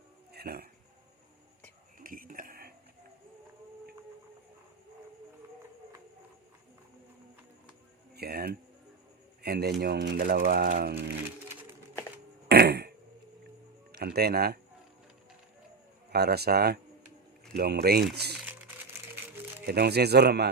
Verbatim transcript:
Yan o. Kita. Yan. And then yung dalawang antena para sa long range. Itong sensor naman